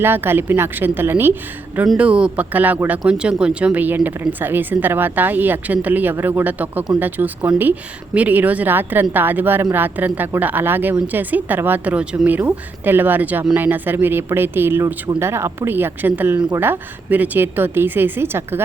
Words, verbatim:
ఇలా కలిపిన అక్షంతలని రెండు పక్కలా కూడా కొంచెం కొంచెం వేయండి ఫ్రెండ్స్. వేసిన తర్వాత ఈ అక్షంతలు ఎవరు కూడా తొక్కకుండా చూసుకోండి. మీరు ఈరోజు రాత్రంతా ఆదివారం రాత్రంతా కూడా అలాగే ఉంచేసి తర్వాత రోజు మీరు తెల్లవారుజామునైనా సరే మీరు ఎప్పుడైతే ఇల్లు ఉడుచుకుంటారో అప్పుడు ఈ అక్షంతలను కూడా మీరు చేత్తో తీసేసి చక్కగా